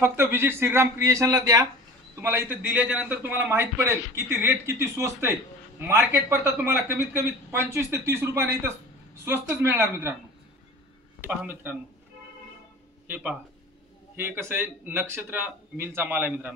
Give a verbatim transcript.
फक्त विजिट श्रीराम क्रिएशनला द्या, तुम्हाला इथे दिल्याच्या नंतर तुम्हाला माहित पडेल किती रेट किती स्वस्त आहे। मार्केट परता तुम्हाला कमीत कमी पंचवीस ते तीस रुपयाने इथं स्वस्तच मिळणार मित्रांनो। पहा मित्रांनो, हे पहा, हे कसं आहे नक्षत्र मिलचा माल आहे मित्रांनो।